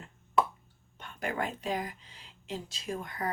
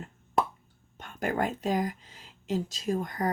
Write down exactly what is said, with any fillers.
pop it right there into her